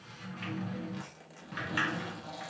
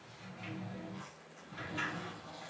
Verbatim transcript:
(no speech)